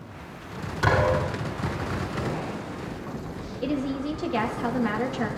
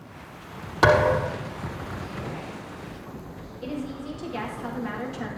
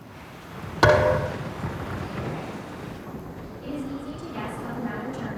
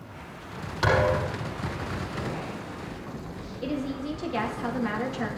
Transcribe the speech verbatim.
It is easy to guess how the matter turned.